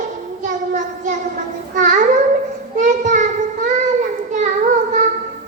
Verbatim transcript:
जगमग जगमग कारों में महताब का लग जाओगा।